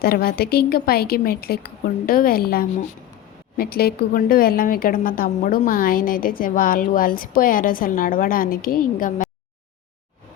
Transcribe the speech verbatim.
తర్వాతకి ఇంకా పైకి మెట్లు ఎక్కుకుంటూ వెళ్ళాము మెట్లు ఎక్కుకుంటూ వెళ్ళాము ఇక్కడ మా తమ్ముడు మా ఆయన అయితే వాళ్ళు అలసిపోయారు అసలు నడవడానికి. ఇంకా